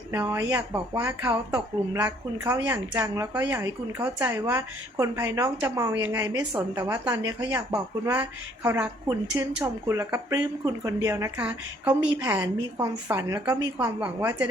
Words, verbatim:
น้อยอยากบอกว่าเขาตกหลุมรักคุณเข้าอย่างจังแล้วก็อยากให้คุณเข้าใจว่าคนภายนอกจะมองยังไงไม่สนแต่ว่าตอนนี้เขาอยากบอกคุณว่าเขารักคุณชื่นชมคุณแล้วก็ปลื้มคุณคนเดียวนะคะเขามีแผนมีความฝันแล้วก็มีความหวังว่าจะ